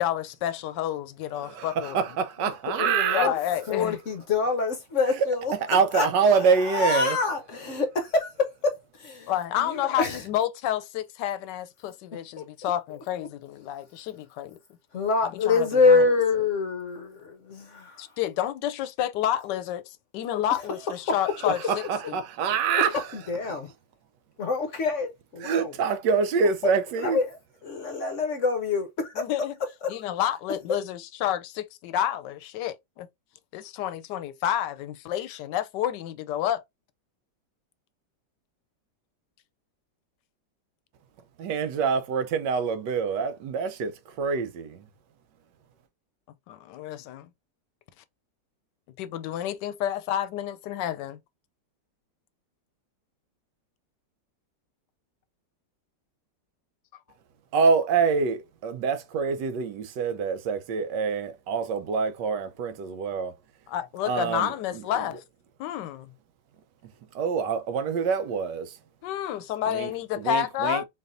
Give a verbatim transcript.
dollar special hoes get off fucking with me. forty dollar special. Out the Holiday Inn. Like, I don't know how these Motel six having ass pussy bitches be talking crazy to me. Like, it should be crazy. Lot lizards. Shit, don't disrespect lot lizards. Even lot lizards char- charge sixty. Damn. Okay. Talk your shit, sexy. I mean, let, let, let me go mute. Even lot li- lizards charge sixty dollars. Shit. It's twenty twenty-five. Inflation. That forty need to go up. Hand job for a ten dollar bill. That that shit's crazy. Uh, listen. If people do anything for that five minutes in heaven. Oh, hey, uh, that's crazy that you said that, sexy, and also Black Car and Prince as well. Uh, look, um, Anonymous left. Hmm. Oh, I, I wonder who that was. Hmm. Somebody wink, need to pack wink, up. Wink.